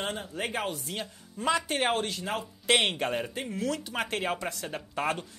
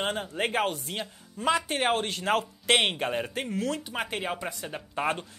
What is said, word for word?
legalzinha. Material original tem, galera, tem muito material para ser adaptado.